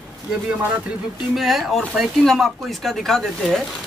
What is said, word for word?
ये भी हमारा थ्री फिफ्टी में है। और पैकिंग हम आपको इसका दिखा देते हैं।